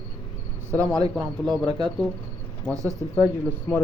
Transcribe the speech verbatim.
السلام عليكم ورحمة الله وبركاته. مؤسسة الفجر للاستثمار